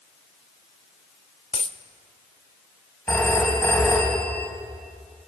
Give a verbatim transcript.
(no speech)